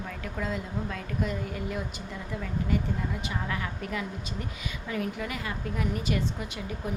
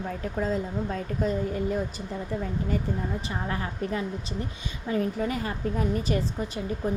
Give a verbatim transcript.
బయటకు కూడా వెళ్ళాము. బయటకు వెళ్ళి వచ్చిన తర్వాత వెంటనే తిన్నాను. చాలా హ్యాపీగా అనిపించింది. మనం ఇంట్లోనే హ్యాపీగా అన్నీ చేసుకోవచ్చండి.